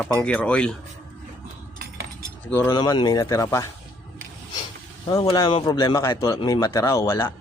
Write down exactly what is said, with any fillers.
pang gear oil. Siguro naman may natira pa. Oh, wala namang problema kahit may matira o wala.